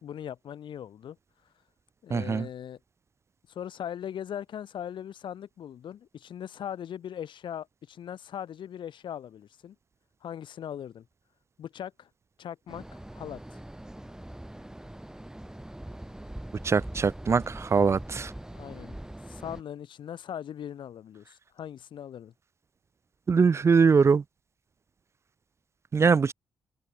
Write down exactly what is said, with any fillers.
bunu yapman iyi oldu. Hı hı. Ee, Sonra sahilde gezerken sahilde bir sandık buldun. İçinde sadece bir eşya, içinden sadece bir eşya alabilirsin. Hangisini alırdın? Bıçak, çakmak, halat. Bıçak, çakmak, halat. Aynen. Sandığın içinden sadece birini alabiliyorsun. Hangisini alırdın? Düşünüyorum. Yani